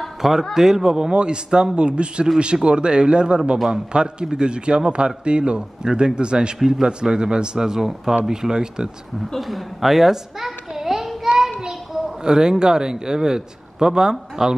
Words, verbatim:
Park değil babam o. İstanbul. Bir sürü ışık, orada evler var babam. Park gibi gözüküyor ama park değil o. Ich denke, das ist ein Spielplatz, Leute, weil es da so farbig leuchtet. Ayaz? Bak, rengarenk. Rengarenk, evet. Babam.